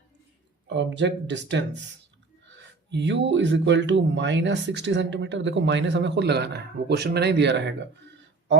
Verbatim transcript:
Object distance u is equal to minus sixty centimetre. देखो minus हमें खुद लगाना है, वो क्वेश्चन में नहीं दिया रहेगा।